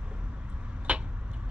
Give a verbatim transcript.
(no speech)